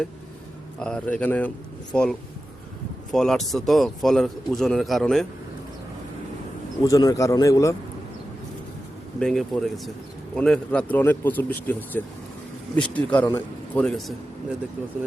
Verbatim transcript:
আর এখানে ফল ফল আসছে তো ফলের ওজনের কারণে ওজনের কারণে এগুলো ভেঙে পড়ে গেছে। অনেক রাত্রে অনেক প্রচুর বৃষ্টি হচ্ছে, বৃষ্টির কারণে পড়ে গেছে দেখতে পাচ্ছেন।